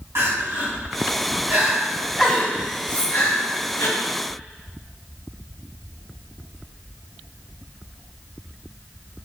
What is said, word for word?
(no speech)